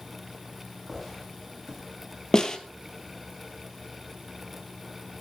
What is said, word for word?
(no speech)